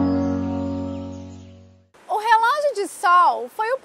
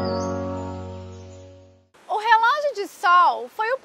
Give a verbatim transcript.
O relógio de sol foi o